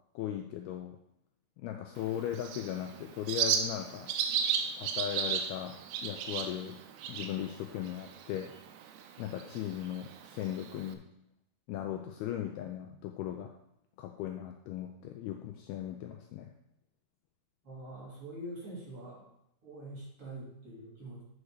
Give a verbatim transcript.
こいいけど、なんかそれだけじゃなくて、とりあえずなんか与えられた役割を自分で一生懸命やって、なんかチームの戦力になろうとするみたいなところがかっこいいなって思ってよく試合見てますね。ああ、そういう選手は応援したいっていう気持